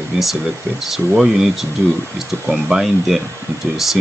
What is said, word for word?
been selected. So what you need to do is to combine them into a single